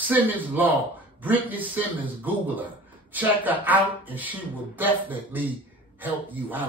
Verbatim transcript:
Simmons Law. Brittany Simmons, Google her. Check her out, and she will definitely help you out.